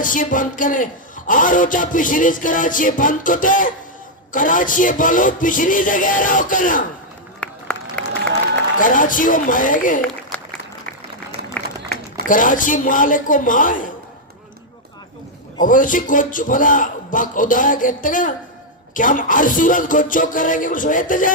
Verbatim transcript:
बंद करें और ऊंचा फिशरीज कराची बंद करते कराची बलूत फिशरीज वगैरह करना कराची वो माएगे कराची माले को माए और कुछ पता उदाया कहते हैं कि हम हर सूरत को चौक करेंगे कुछ